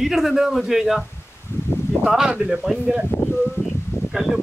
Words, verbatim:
ഈറ്റടുത്ത് എന്താണെന്ന് വെച്ച് കഴിഞ്ഞാൽ ഈ തറ കണ്ടില്ലേ ഭയങ്കര കല്ലും